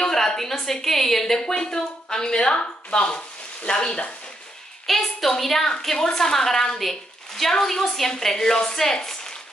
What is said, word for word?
gratis, no sé qué, y el descuento a mí me da, vamos, la vida. Esto, mira, qué bolsa más grande. Ya lo digo siempre, los sets